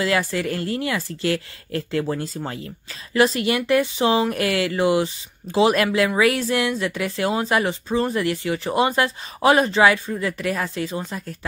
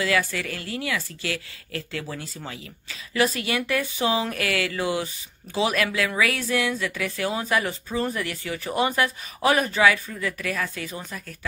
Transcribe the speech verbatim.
puede hacer en línea, así que este buenísimo allí. Los siguientes son eh, los Gold Emblem Raisins de trece onzas, los Prunes de dieciocho onzas o los Dried Fruit de tres a seis onzas que están